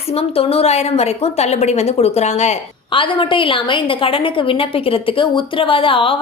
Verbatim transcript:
Maximum தொண்ணூறாயிரம் வரைக்கும் தள்ளுபடி வந்து கொடுக்குறாங்க. அது மட்டும் இல்லாம இந்த கடனுக்கு விண்ணப்பிக்கிறதுக்கு உத்தரவாத ஆவண